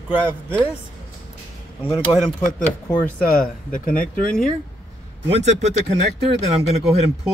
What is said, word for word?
Grab this. I'm gonna go ahead and put the, of course, uh, the connector in here. Once I put the connector, then I'm gonna go ahead and pull